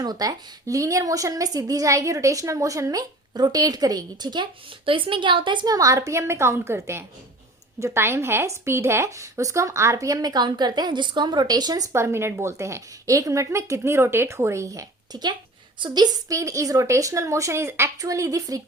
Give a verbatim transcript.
होता है, linear motion में सीधी जाएगी, रोटेशनल मोशन में रोटेट करेगी, ठीक है। तो इसमें क्या होता है, इसमें हम आरपीएम में काउंट करते हैं, जो टाइम है, स्पीड है, उसको हम आरपीएम में काउंट करते हैं, जिसको हम रोटेशंस पर मिनट बोलते हैं, एक मिनट में कितनी रोटेट हो रही है, ठीक है। So this speed is rotational motion is actually the